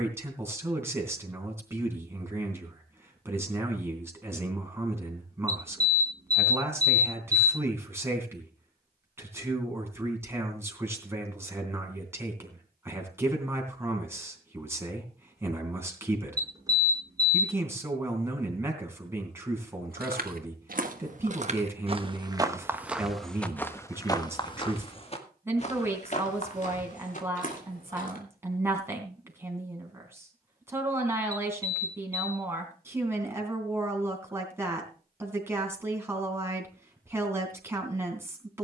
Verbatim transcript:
The Great Temple still exists in all its beauty and grandeur, but is now used as a Mohammedan mosque. At last they had to flee for safety to two or three towns which the Vandals had not yet taken. "I have given my promise," he would say, "and I must keep it." He became so well known in Mecca for being truthful and trustworthy that people gave him the name of El-Amin, which means the truthful. Then for weeks all was void and black and silent, and nothing became the universe. Total annihilation could be no more. Human ever wore a look like that of the ghastly, hollow-eyed, pale-lipped countenance